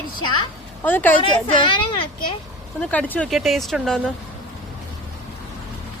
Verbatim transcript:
ഒന്ന് കഴിച്ച് ഒന്ന് കടിച്ചു നോക്കിയ ടേസ്റ്റ് ഉണ്ടോന്ന്.